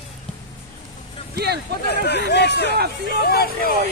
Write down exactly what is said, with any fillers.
Bien, фотографируй, все, все,